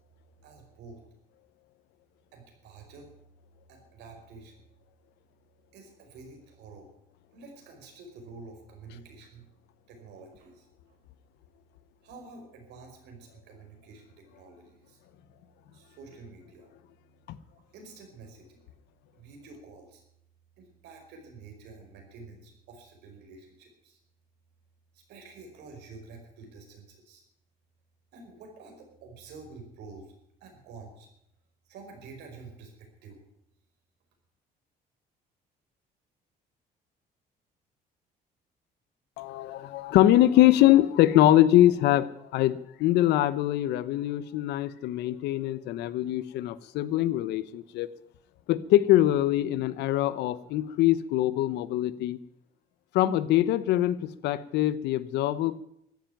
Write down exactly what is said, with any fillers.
as both a departure and adaptation is a very thorough. Let's consider the role of communication technologies. How have advancements in communication technologies, social media, instant messaging, video calls impacted the nature and maintenance of civil relationships, especially across geographical distances? And what are the observable pros and cons from a data driven perspective? Communication technologies have undeniably revolutionized the maintenance and evolution of sibling relationships, particularly in an era of increased global mobility. From a data driven perspective, the observable